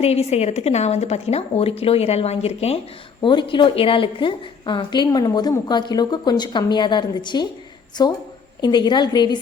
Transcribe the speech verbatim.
Gravy செய்கிறதுக்கு நான் வந்து பார்த்திங்கன்னா ஒரு கிலோ இறால் வாங்கியிருக்கேன். ஒரு கிலோ இறாலுக்கு க்ளீன் பண்ணும்போது முக்கால் கிலோவுக்கு கொஞ்சம் கம்மியாக தான் இருந்துச்சு. ஸோ இந்த இறால் கிரேவி